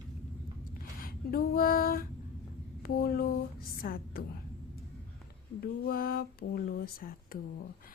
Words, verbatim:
dua puluh satu. dua puluh satu.